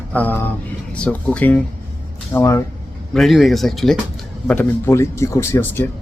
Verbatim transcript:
So cooking আমার ready হয়ে গেছে অ্যাকচুয়ালি, বাট আমি বলি কী করছি আজকে।